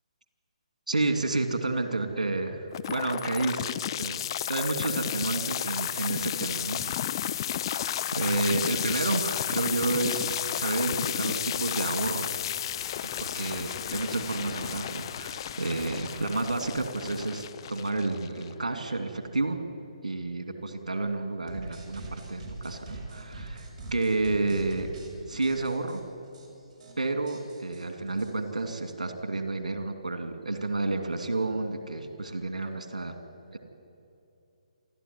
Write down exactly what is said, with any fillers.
Sí, sí, sí, totalmente. Eh, bueno, aunque hay, hay muchos atenuantes en, en ese tema, ¿no? Eh, el primero, creo yo, es saber detectar los tipos de ahorro, porque hay muchas formas, ¿verdad? Eh, la más básica, pues, es, es tomar el, el cash, el efectivo, y depositarlo en un lugar, en alguna parte de tu casa, ¿no? Que sí es ahorro, pero eh, al final de cuentas estás perdiendo dinero, ¿no? Por el, el tema de la inflación, de que pues el dinero no está